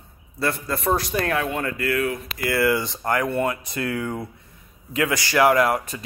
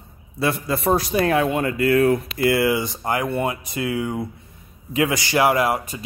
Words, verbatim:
The, the first thing I want to do is I want to give a shout out to